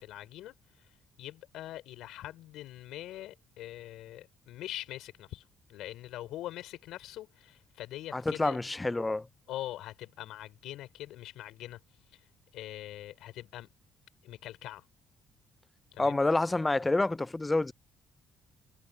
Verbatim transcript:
في العجينة يبقى الى حد ما مش ماسك نفسه، لان لو هو ماسك نفسه فديت هتطلع كده مش حلوة. اه هتبقى معجنة كده، مش معجنة، آه هتبقى م- مكلكعة. اه تمام. ما ده اللي حصل معايا تقريبا، كنت المفروض ازود